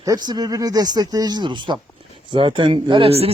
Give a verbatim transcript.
Hepsi birbirini destekleyicidir ustam. Zaten ben hepsini